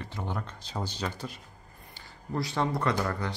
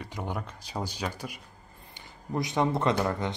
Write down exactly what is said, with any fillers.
olarak çalışacaktır. Bu işlem bu kadar arkadaşlar.